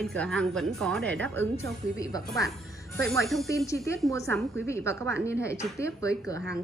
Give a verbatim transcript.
Cửa hàng vẫn có để đáp ứng cho quý vị và các bạn. Vậy mọi thông tin chi tiết mua sắm quý vị và các bạn liên hệ trực tiếp với cửa hàng